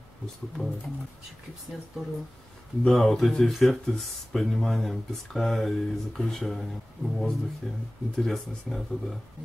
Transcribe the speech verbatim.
выступает. Чип-чип здорово. Да, вот эти эффекты с подниманием песка и закручиванием в воздухе. Интересно снято, да.